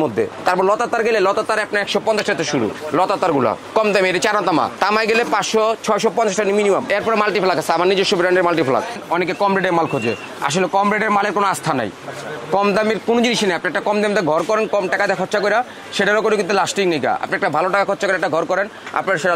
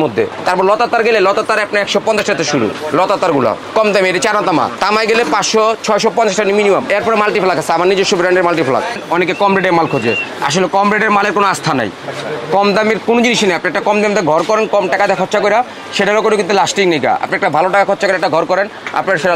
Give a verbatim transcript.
মধ্যে। তারপর লতা তার গেলে লতা তার আপনার একশো পঞ্চাশ টাকা শুরু, লতা তার গুলো কম দামি, এটা চারা তামা। তামায় গেলে পাঁচশো ছয়শো পঞ্চাশ টাকা মিনিমাম। এরপরে মাল্টিপ্লাক আছে, আমার নিজস্ব ব্র্যান্ডের মাল্টিপ্লাক। অনেকে কম রেটের মাল খোঁজে, আসলে কম রেটের মালের কোনো আস্থা নাই, কম দামের কোনো জিনিসই নেই। আপনি একটা কম দামে ঘর করেন, কম টাকা দিয়ে খরচা করে, সেটারও করে কিন্তু লাস্টিং নেই। আপনি একটা ভালো টাকা খরচা করে একটা ঘর করেন, আপনার